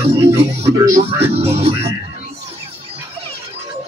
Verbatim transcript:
known for their strength on the lead.